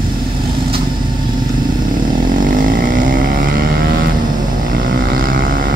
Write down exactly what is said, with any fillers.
(no speech)